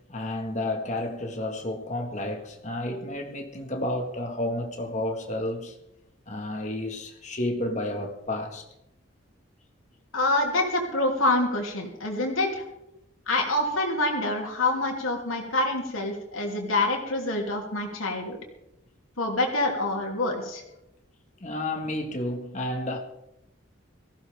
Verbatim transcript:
and the characters are so complex. Uh, it made me think about uh, how much of ourselves uh, is shaped by our past. Uh, that's a profound question, isn't it? I often wonder how much of my current self is a direct result of my childhood, for better or worse. Uh, me too. And uh,